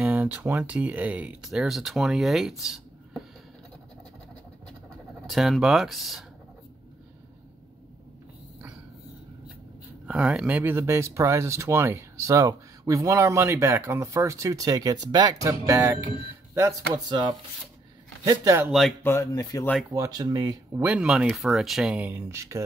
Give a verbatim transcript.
And twenty-eight. There's a twenty-eight. ten bucks. All right, maybe the base prize is twenty. So, we've won our money back on the first two tickets, back to back. That's what's up. Hit that like button if you like watching me win money for a change.